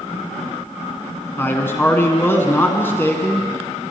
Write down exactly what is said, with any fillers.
Irish Harding was not mistaken.